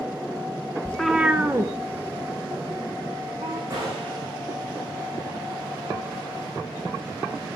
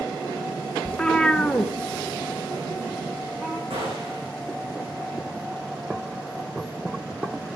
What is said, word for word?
(no speech)